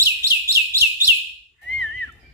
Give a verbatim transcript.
(no speech)